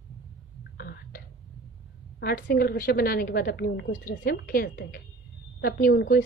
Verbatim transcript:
आठ आठ single crochet बनाने के बाद अपनी ऊन को इस तरह से हम खींच देंगे। तो अपनी ऊन को